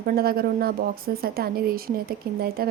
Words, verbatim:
husband దగ్గర ఉన్న boxes అయితే అన్ని తీసి అయితే కింద అయితే